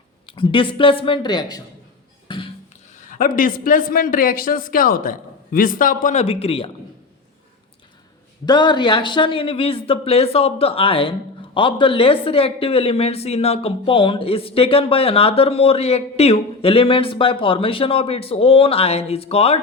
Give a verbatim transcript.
Displacement reaction. अब displacement reactions क्या होता है? विस्थापन अभिक्रिया। The reaction in which the place of the ion of the less reactive elements in a compound is taken by another more reactive elements by formation of its own ion is called